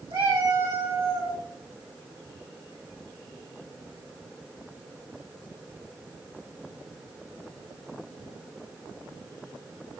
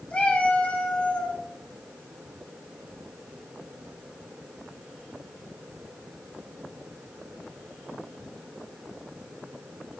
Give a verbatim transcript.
(no speech)